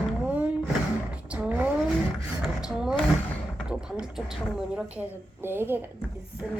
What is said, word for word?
창문, 창문, 창문, 또 반대쪽 창문 이렇게 해서 네 개가 있습니다.